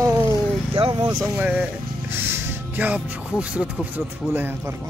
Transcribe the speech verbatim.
क्या मौसम है, क्या खूबसूरत खूबसूरत फूल है यहाँ पर।